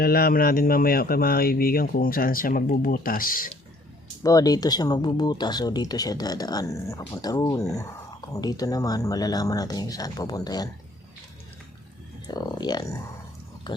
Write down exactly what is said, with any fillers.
Lalaman natin mamaya kay mga kaibigan kung saan siya magbubutas. Bawa dito siya magbubutas o dito siya dadaan papunta roon. Kung dito naman malalaman natin kung saan papunta yan. So yan.